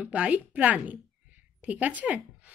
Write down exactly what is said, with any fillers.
স্তন্যপায়ী প্রাণী। ঠিক আছে।